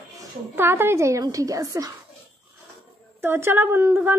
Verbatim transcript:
তাড়াতাড়ি যাইলাম, ঠিক আছে। তো চলো বন্ধুগণ।